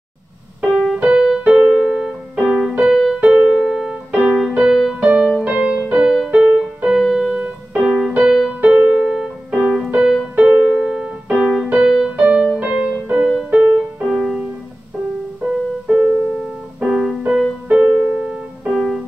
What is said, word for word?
(no speech)